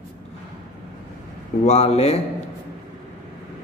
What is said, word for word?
Wale